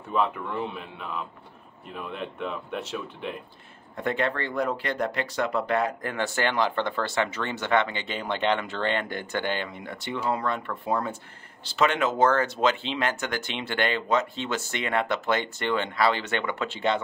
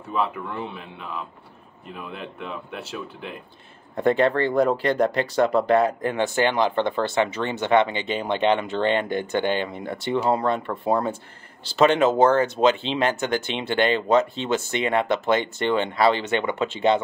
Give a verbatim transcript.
throughout the room, and uh, you know that uh, that showed today. I think every little kid that picks up a bat in the Sandlot for the first time dreams of having a game like Adam Duran did today. I mean, a two home run performance. Just put into words what he meant to the team today, what he was seeing at the plate too, and how he was able to put you guys